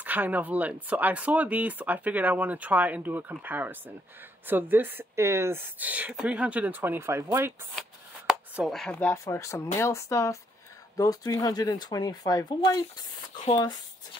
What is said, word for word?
kind of length. So I saw these, so I figured I want to try and do a comparison. So this is three hundred twenty-five wipes. So I have that for some nail stuff. Those three hundred twenty-five wipes cost